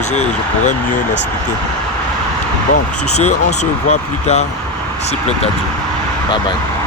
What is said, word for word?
je pourrais mieux l'expliquer. Bon, sur ce, on se voit plus tard, s'il plaît à Dieu. Bye bye.